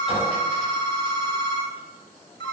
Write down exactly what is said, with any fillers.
(no speech)